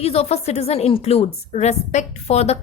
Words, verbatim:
of a citizen includes respect for the